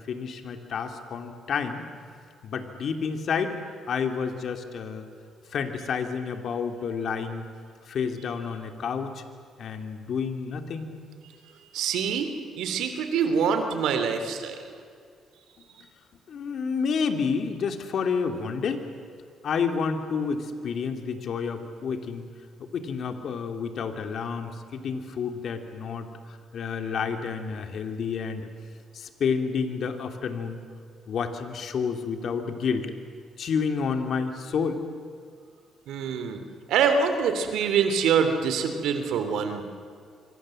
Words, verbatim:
finish my task on time, but deep inside, I was just uh, fantasizing about uh, lying face down on a couch and doing nothing. See, you secretly want my lifestyle. Mm, Maybe just for a one day, I want to experience the joy of waking waking up uh, without alarms, eating food that not uh, light and uh, healthy, and spending the afternoon watching shows without guilt, chewing on my soul. Hmm. And I want to experience your discipline for one.